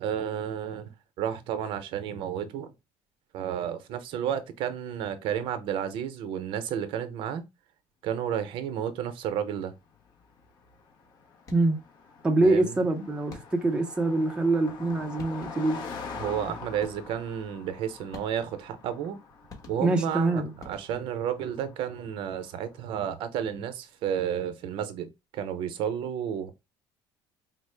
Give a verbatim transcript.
آه راح طبعا عشان يموته. ففي نفس الوقت كان كريم عبد العزيز والناس اللي كانت معاه كانوا رايحين يموتوا نفس الراجل ده. مم. طب ليه؟ ايه فاهم. السبب؟ لو تفتكر ايه السبب اللي خلى الاتنين عايزين يقتلوه؟ هو احمد عز كان بحيث ان هو ياخد حق ابوه، وهم ماشي تمام. عشان الراجل ده كان ساعتها قتل الناس في في المسجد كانوا بيصلوا.